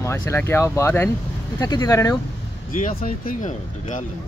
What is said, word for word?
माशाल्लाह क्या बात है जी, इतना की जगह रहने हो जी? अस इतने ही